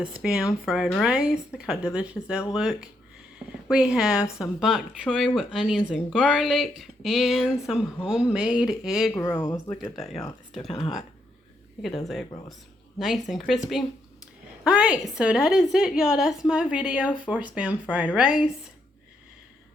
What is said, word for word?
The Spam fried rice. Look how delicious that look. We have some bok choy with onions and garlic and some homemade egg rolls. Look at that, y'all. It's still kind of hot. Look at those egg rolls. Nice and crispy. All right, so that is it, y'all. That's my video for Spam fried rice.